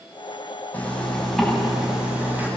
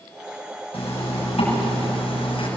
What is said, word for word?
(no speech)